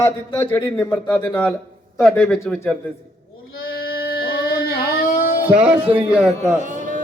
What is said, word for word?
ਦਿੱਤਾ ਜਿਹੜੀ ਨਿਮਰਤਾ ਦੇ ਨਾਲ ਤੁਹਾਡੇ ਵਿੱਚ ਵਿਚਰਦੇ ਸੀ। ਸਤਿ ਸ੍ਰੀ ਅਕਾਲ।